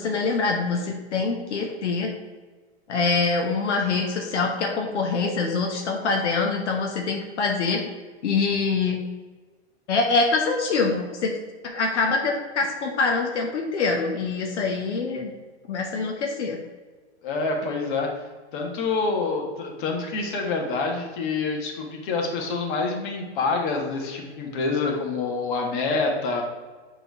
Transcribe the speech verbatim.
Você não é lembrado, você tem que ter é, uma rede social, porque a concorrência, os outros estão fazendo, então você tem que fazer, e é, é cansativo, você acaba tendo que ficar se comparando o tempo inteiro, e isso aí começa a enlouquecer. É, pois é, tanto, tanto que isso é verdade, que eu descobri que as pessoas mais bem pagas desse tipo de empresa, como a Meta,